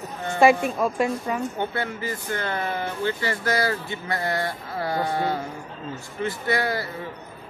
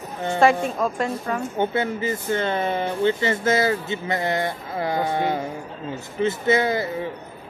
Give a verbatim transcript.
Uh, Starting open from? Open this uh, Wednesday, uh, uh, Tuesday,